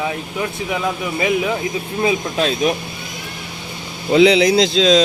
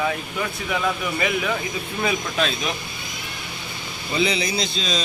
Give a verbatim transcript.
ಇದು ತೋರಿಸಿದಲ್ಲ ಅದು ಮೇಲ್, ಇದು ಫಿಮೇಲ್ ಪಟ್ಟ. ಇದು ಒಳ್ಳೆ ಲೈನೇಜ್